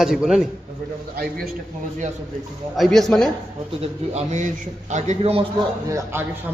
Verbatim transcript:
জি বলেন IBS technology আছে। IBS মানে আমি আগে কিরকম আসলো যে আগে